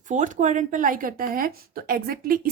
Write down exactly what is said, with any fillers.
fourth quadrant पे लाई करता है तो एग्जैक्टली